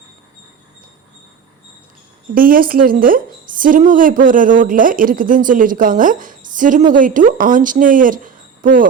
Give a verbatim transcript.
டிஎஸ்லேருந்து சிறுமுகை போகிற ரோட்டில் இருக்குதுன்னு சொல்லியிருக்காங்க. சிறுமுகை டு ஆஞ்சநேயர் போ